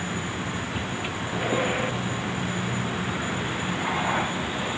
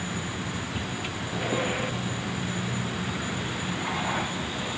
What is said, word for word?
(no speech)